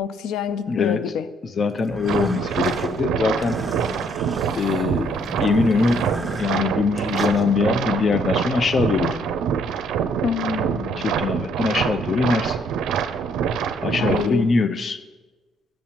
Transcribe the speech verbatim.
Oksijen gitmiyor evet, gibi. Zaten öyle olması gerekirdi. Zaten e, Eminönü yani gümrüksüz yanan bir yer, bir yerden sonra aşağı doğru. Çiftçilemetten aşağı doğru inersin. Aşağı doğru iniyoruz.